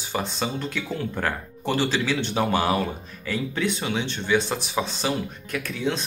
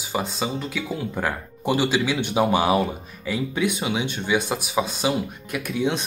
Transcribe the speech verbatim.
satisfação do que comprar. Quando eu termino de dar uma aula, é impressionante ver a satisfação que a criança